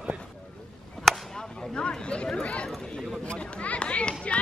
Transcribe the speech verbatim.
Nice job.